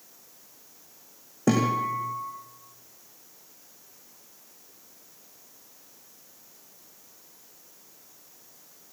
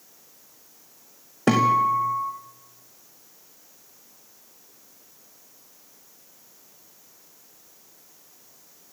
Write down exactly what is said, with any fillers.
(no speech)